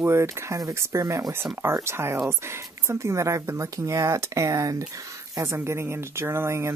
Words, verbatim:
would kind of experiment with some art tiles. It's something that I've been looking at, and as I'm getting into journaling and